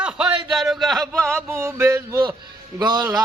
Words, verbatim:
হয় দারোগা বাবু বেচবো গলা।